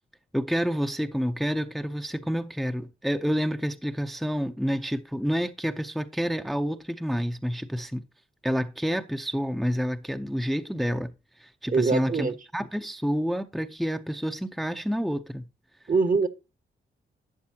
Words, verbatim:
Eu quero você como eu quero, eu quero você como eu quero. Eu, eu lembro que a explicação não é tipo, não é que a pessoa quer a outra demais, mas tipo assim, ela quer a pessoa, mas ela quer do jeito dela. Tipo assim, ela quer mudar Exatamente. a pessoa para que a pessoa se encaixe na outra. Uhum.